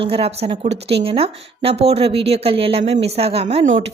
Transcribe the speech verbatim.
ஆளுங்கிற ஆப்ஷனை கொடுத்துட்டிங்கன்னா நான் போடுற வீடியோக்கள் எல்லாமே மிஸ் ஆகாமல் நோட்டிஃபை